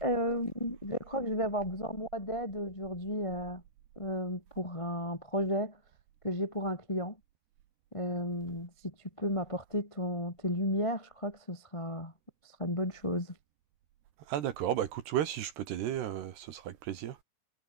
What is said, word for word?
Euh, je crois que je vais avoir besoin, moi, d'aide aujourd'hui euh, euh, pour un projet que j'ai pour un client. Euh, si tu peux m'apporter ton, tes lumières, je crois que ce sera, ce sera une bonne chose. Ah d'accord, bah écoute, ouais, si je peux t'aider, euh, ce sera avec plaisir.